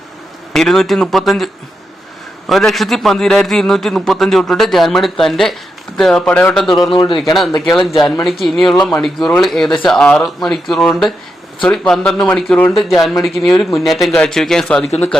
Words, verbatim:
ഇരുന്നൂറ്റി മുപ്പത്തഞ്ച് ഒരു ലക്ഷത്തി പന്തിരായിരത്തി ഇരുന്നൂറ്റി മുപ്പത്തഞ്ച് തൊട്ടിട്ട് ജാൻമണി തൻ്റെ പടയോട്ടം തുടർന്നുകൊണ്ടിരിക്കുകയാണ്. എന്തൊക്കെയാണ് ജാൻമണിക്ക് ഇനിയുള്ള മണിക്കൂറുകൾ ഏകദേശം ആറ് മണിക്കൂറുകൊണ്ട് സോറി പന്ത്രണ്ട് മണിക്കൂറുകൊണ്ട് ജാൻമണിക്ക് ഇനി ഒരു മുന്നേറ്റം കാഴ്ചവെക്കാൻ സാധിക്കുന്നു.